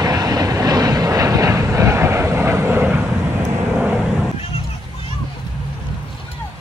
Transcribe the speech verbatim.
(no speech)